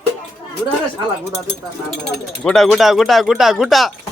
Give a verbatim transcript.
গোটা গোটা গোটা গোটা গোটা গোটা